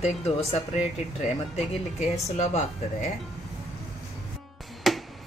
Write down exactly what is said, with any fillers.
ತೆಗೆದು ಸಪರೇಟ್ ಇಟ್ಟರೆ ಮತ್ತೆ ತೆಗಿಲಿಕ್ಕೆ ಸುಲಭ ಆಗ್ತದೆ.